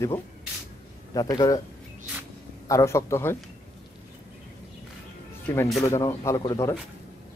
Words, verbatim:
দিব যাতে করে আরও শক্ত হয়, সিমেন্টগুলো যেন ভালো করে ধরে।